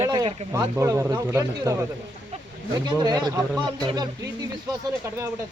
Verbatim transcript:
ಅನುಭವಗಾರರು ಜ್ವರ ಪ್ರೀತಿ ವಿಶ್ವಾಸನೇ ಕಡಿಮೆ ಆಗ್ಬಿಟ್ಟೆ.